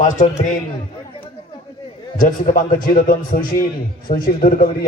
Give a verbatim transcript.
master brain Jersey क्रमांक zero दोन सुशील सुशील दुर्गवरी